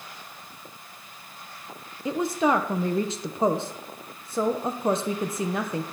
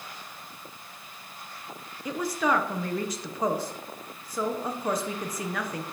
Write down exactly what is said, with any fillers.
It was dark when we reached the post, so of course we could see nothing.